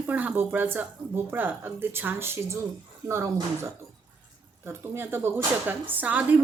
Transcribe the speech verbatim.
पण हा भोपळाचा भोपळा अगदी छान शिजून नरम होऊन जातो. तर तुम्ही आता बघू शकाल साधी